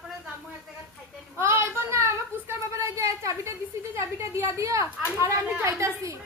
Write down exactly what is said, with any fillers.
চাবিটা দিছি যে চাবিটা দিয়া দিয়া আর আমি চাইতাছি।